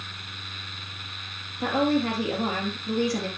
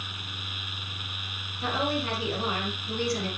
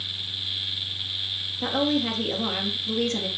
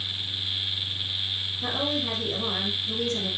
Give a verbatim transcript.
Not only had he alarmed Louise and